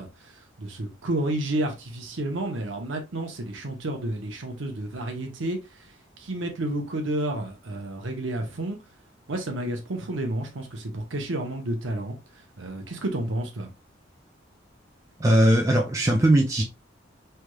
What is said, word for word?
de se corriger artificiellement, mais alors maintenant, c'est les chanteurs, de, les chanteuses de variété qui mettent le vocodeur euh, réglé à fond. Moi, ça m'agace profondément. Je pense que c'est pour cacher leur manque de talent. Euh, Qu'est-ce que t'en penses, toi? Euh, alors, je suis un peu mitigé